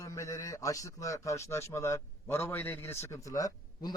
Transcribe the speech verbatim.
dönmeleri, açlıkla karşılaşmalar, varroa ile ilgili sıkıntılar.